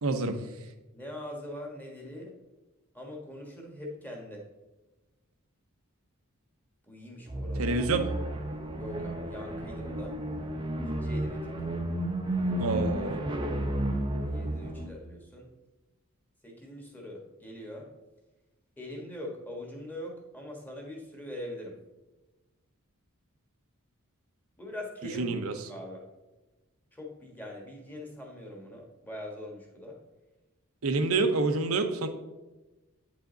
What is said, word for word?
Hazırım. Ne ağzı var ne dili ama konuşur hep kendi. Bu iyiymiş bu arada. Televizyon. Yok abi, yankıydı bu da. İnceydi bir tık. Oo. yedide üç ilerliyorsun. sekizinci soru geliyor. Elimde yok, avucumda yok ama sana bir sürü verebilirim. Bu biraz düşüneyim biraz. Abi. Çok bil yani bileceğini sanmıyorum bunu. Bayağı zormuş bu da. Elimde yok, avucumda yok. San...